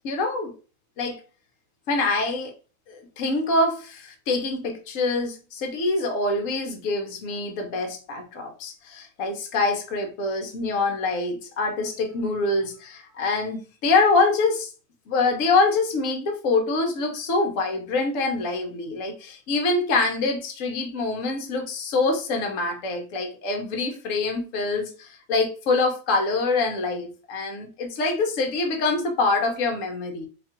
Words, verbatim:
You know, like when I think of taking pictures, cities always gives me the best backdrops, like skyscrapers, neon lights, artistic murals, and they are all just uh, they all just make the photos look so vibrant and lively. Like even candid street moments look so cinematic. Like every frame feels like full of color and life, and it's like the city becomes the part of your memory.